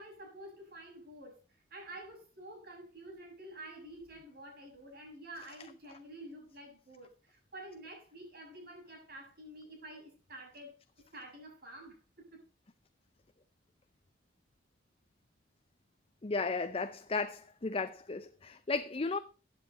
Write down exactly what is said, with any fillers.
I supposed to find words? And I was so confused until I rechecked what I wrote, and yeah, I genuinely looked like words. For the next week, everyone kept asking me if I started starting a farm. Yeah, yeah, that's that's that's like you know